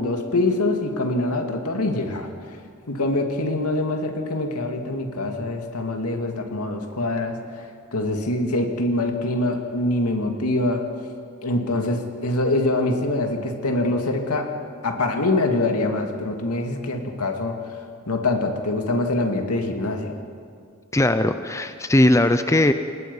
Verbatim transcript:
dos pisos y caminar a la otra torre y llegar. En cambio aquí el gimnasio más cerca que me queda ahorita en mi casa está más lejos, está como a dos cuadras. Entonces si, si hay clima, el clima ni me motiva. Entonces eso, eso a mí sí me hace que tenerlo cerca, a, para mí me ayudaría más. Pero tú me dices que en tu caso no tanto, a ti te gusta más el ambiente de gimnasio. Claro, sí, la verdad es que